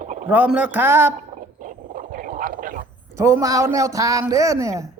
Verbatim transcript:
พร้อมแล้วครับโทรมาเอาแนวทางเด้อเนี่ย